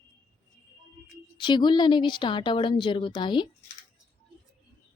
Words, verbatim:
చిగుళ్ళు అనేవి స్టార్ట్ అవ్వడం జరుగుతాయి.